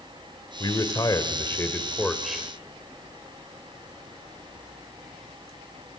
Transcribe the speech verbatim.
We retire to the shaded porch.